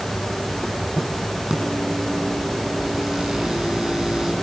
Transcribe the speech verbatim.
(no speech)